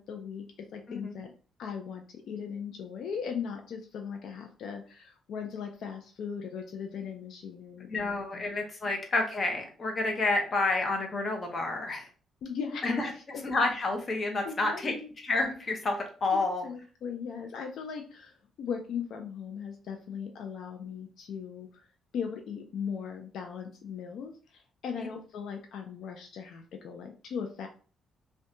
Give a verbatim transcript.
the week is like things mm-hmm. that I want to eat and enjoy, and not just feeling like I have to run to like fast food or go to the vending machine. No, if it's like, okay, we're gonna get by on a granola bar, and that's Yes. just not healthy, and that's not Yes. taking care of yourself at all. Exactly. Yes. I feel like working from home has definitely allowed me to be able to eat more balanced meals. And I Yeah. don't feel like I'm rushed to have to go like to a fast